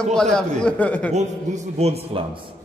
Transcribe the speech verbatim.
Qo'shiqni bonus qilamiz.